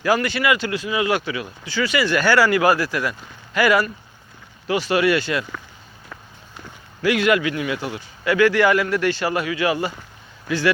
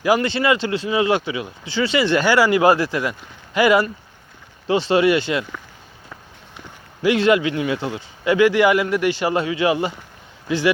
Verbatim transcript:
Yanlışın her türlüsünden uzak duruyorlar. Düşünsenize, her an ibadet eden, her an dostları yaşayan. Ne güzel bir nimet olur. Ebedi alemde de inşallah Yüce Allah bizleri